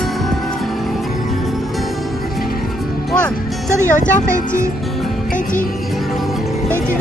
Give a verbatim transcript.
哇，这里有一架飞机，飞机，飞机。